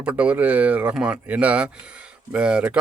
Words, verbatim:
பட்டவர் ரஹ்மான். ஏன்னா ரெக்கார்ட்